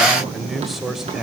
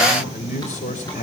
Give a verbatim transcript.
a new source